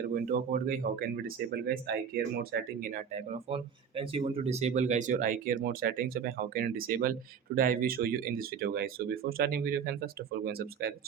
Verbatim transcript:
We're going to talk about guys how can we disable guys eye care mode setting in our technophone. Once you want to disable guys your eye care mode settings, so how can you disable? Today I will show you in this video guys. So before starting video, first of all go and subscribe the